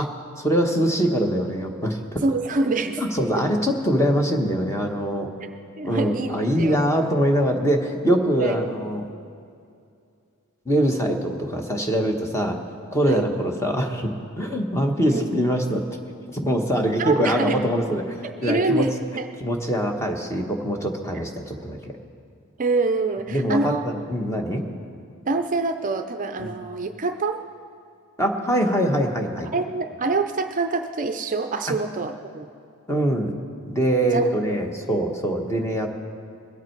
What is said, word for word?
あ、それは涼しいからだよね、やっぱり。そうそうです。そうだ、あれちょっと羨ましいんだよね。あの、ういん、あ、いいですよ。なと思いながら。で、よく、あはい。の、ウェブサイトとかさ、調べるとさ、コロナのはい。頃さ、あのワンピース着てみましたって。もうさ、あれ結構ある男の人で。いいや、気るん持ち、ですね。気持ちはわかるし、僕もちょっと試した、ちょっとだけ。うん。でも分かったの、あの、うん、何男性だと多分、あの、浴衣あ、はいはいはいはいはい。あれ、あれを着た感覚と一緒、足元は多分。うん。で、じゃえっとね、そうそう。でね、やっ